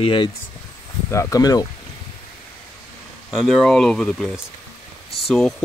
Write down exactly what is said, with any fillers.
heads that coming out, and they're all over the place. So